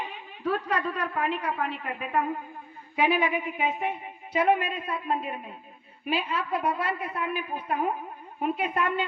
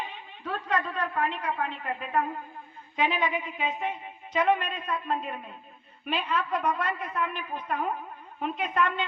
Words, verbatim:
दूध का दूध और पानी का पानी कर देता हूँ। कहने लगे कि कैसे? चलो मेरे साथ मंदिर में, मैं आपको भगवान के सामने पूछता हूँ। उनके सामने